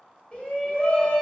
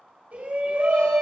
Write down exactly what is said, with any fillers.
(no speech)